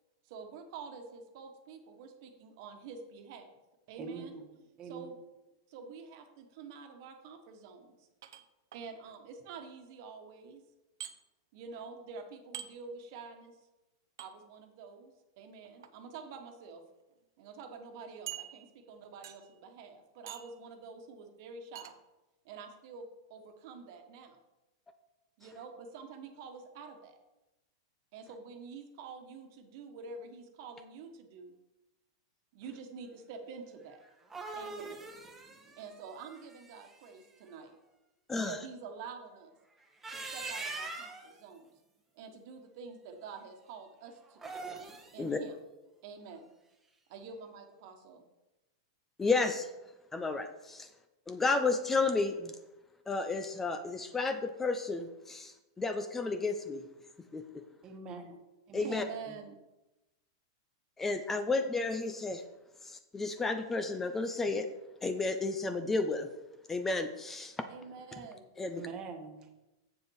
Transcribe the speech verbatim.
So if we're called as his spokespeople, we're speaking on his behalf. Amen? Amen. So, so we have to come out of our comfort zones. And um, it's not easy always. You know, there are people who deal with shyness. I was one of those. Amen. I'm going to talk about myself. I'm going to talk about nobody else. I can't speak on nobody else's behalf. But I was one of those who was very shy. And I still overcome that now. You know, but sometimes he calls us out of that. And so when he's called you to do whatever he's calling you to do, you just need to step into that. Amen. And so I'm giving God praise tonight. He's allowing us to step out of our comfort zones and to do the things that God has called us to do in Amen. Him. Amen. I yield my mic, Apostle. Yes, I'm all right. God was telling me, uh, is uh, describe the person that was coming against me. Amen. Amen. Amen. And I went there. He said, he described the person. I'm not going to say it. Amen. And he said, I'm going to deal with him. Amen. Amen. And Amen.